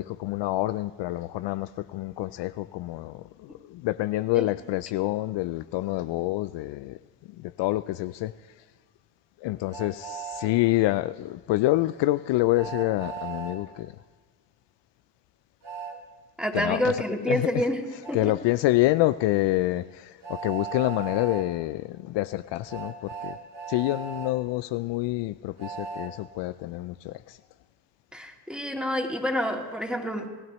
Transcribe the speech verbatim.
dijo como una orden, pero a lo mejor nada más fue como un consejo, como dependiendo de la expresión, del tono de voz, de, de todo lo que se use. Entonces, sí, pues yo creo que le voy a decir a, a mi amigo que... A tu que amigo no, que lo piense bien. Que lo piense bien o que, o que busquen la manera de, de acercarse, ¿no? Porque sí, yo no soy muy propicio a que eso pueda tener mucho éxito. Sí, no, y, y bueno, por ejemplo,